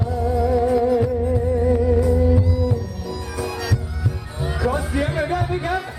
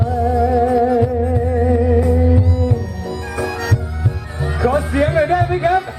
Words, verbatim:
ขอเสียงหน่อยได้ไหมครับ